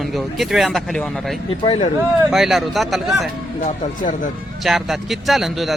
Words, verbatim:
घेऊ. किती वेळ अंदा खाली होणार आहे? ही पहिला रू पहिला रू दाताला कसं आहे? दाताला चार दात चार दात किती चालन दुधात?